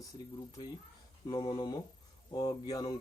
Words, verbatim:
Sri grupo aí, nomo nomo, o Gyanong